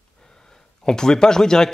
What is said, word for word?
On pouvait pas jouer directement